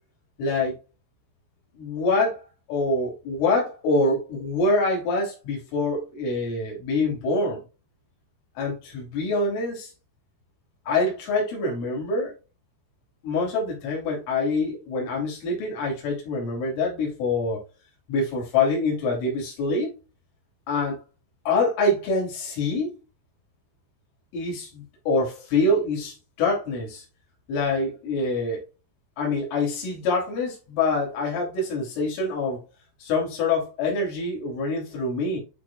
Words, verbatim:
like what or what or where I was before uh, being born. And to be honest, I try to remember most of the time when I when I'm sleeping. I try to remember that before before falling into a deep sleep, and all I can see is or feel is darkness. Like uh, I mean, I see darkness, but I have the sensation of some sort of energy running through me.